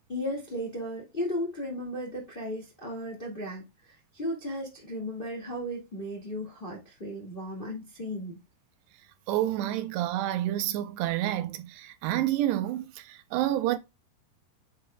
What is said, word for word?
Years later, you don't remember the price or the brand. You just remember how it made your heart feel warm and seen. Oh my God, you're so correct. And you know, uh, what?